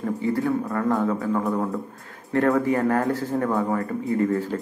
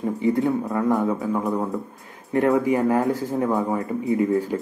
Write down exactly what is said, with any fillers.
ഇതിലും റൺ ആകും എന്നുള്ളത് കൊണ്ടും നിരവധി അനാലിസിസിന്റെ ഭാഗമായിട്ടും ഈ ഡിവൈസിൽ